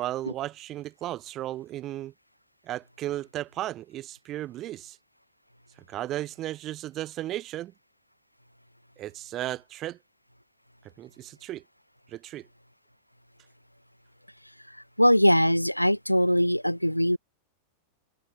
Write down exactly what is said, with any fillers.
while watching the clouds roll in at Kiltepan is pure bliss. Sagada is not just a destination, it's a treat. I mean, it's a treat. Retreat. Well, yes, I totally agree.